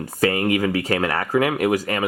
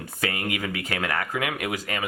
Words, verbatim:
FANG even became an acronym. It was Amazon